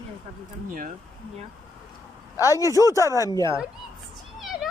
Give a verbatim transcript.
Nie, nie. Nie. A nie rzucaj we mnie!